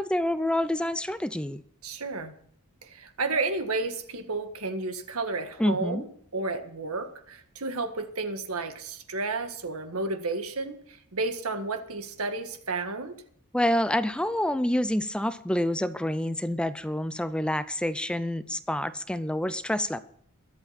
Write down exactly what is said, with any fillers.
of their overall design strategy. Sure. Are there any ways people can use color at home Hmm. or at work to help with things like stress or motivation based on what these studies found? Well, at home, using soft blues or greens in bedrooms or relaxation spots can lower stress level.